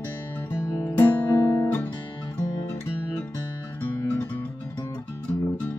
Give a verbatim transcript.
(no speech)